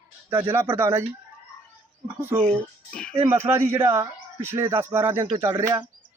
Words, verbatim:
ਦਾ ਜ਼ਿਲ੍ਹਾ ਪ੍ਰਧਾਨ ਹੈ ਜੀ। ਸੋ ਇਹ ਮਸਲਾ ਜੀ ਜਿਹੜਾ ਪਿਛਲੇ ਦਸ ਬਾਰਾਂ ਦਿਨ ਤੋਂ ਚੱਲ ਰਿਹਾ।